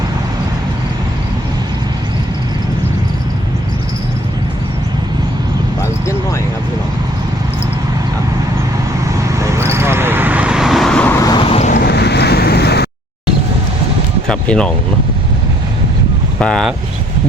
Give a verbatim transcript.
บางเกี้ยนหน่อยครับพี่น้องครับใส่มาก็เลยครับพี่น้องเนาะปลา